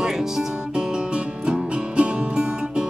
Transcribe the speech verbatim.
west.